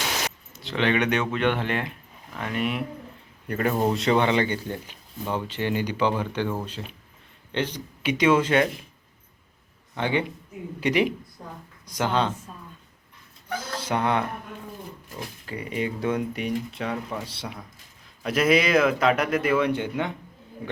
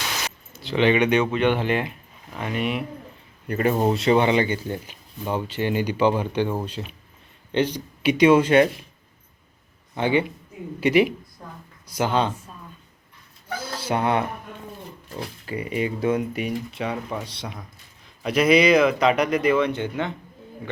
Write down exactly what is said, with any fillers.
चला इकडे देवपूजा झाली आहे आणि इकडे वंशे भरायला घेतले आहेत भाऊचे आणि दीपा भरते वंशे. हेच किती वंशे आहेत आगे? किती? सहा सहा ओके. एक दोन तीन चार पाच सहा. अच्छा हे ताटातले देवांचे आहेत ना?